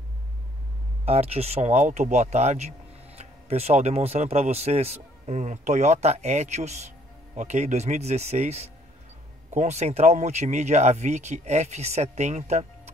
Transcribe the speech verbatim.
Arte Som Alto, boa tarde. Pessoal, demonstrando para vocês um Toyota Etios, ok, dois mil e dezesseis, com central multimídia A V I C F setenta